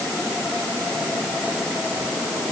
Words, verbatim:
(no speech)